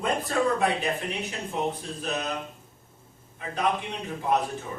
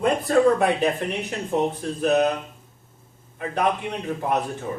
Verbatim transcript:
Web server, by definition, folks, is a, a document repository.